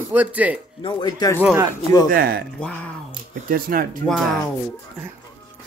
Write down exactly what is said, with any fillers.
flipped it. No, it does look, not do look. that. Wow. It does not do wow. that. Wow.